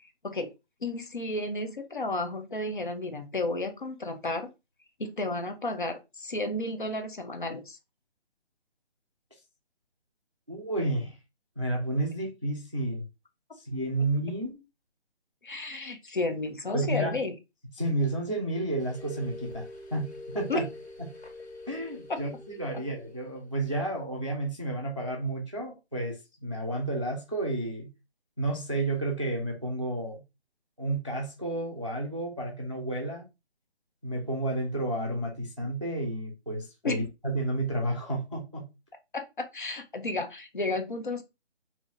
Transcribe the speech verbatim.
Ok, y si en ese trabajo te dijeran, mira, te voy a contratar y te van a pagar cien mil dólares semanales. Uy, me la pones difícil. Cien mil. Cien mil son Pues cien mira, mil. cien mil son cien mil y el asco se me quita. Yo sí lo haría. Yo, pues ya, obviamente, si me van a pagar mucho, pues me aguanto el asco y no sé, yo creo que me pongo un casco o algo para que no huela. Me pongo adentro aromatizante y pues feliz haciendo mi trabajo. Diga, llega el punto